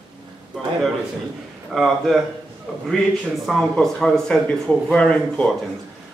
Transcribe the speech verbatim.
About everything. Uh, the bridge and sound, as I said before, very important.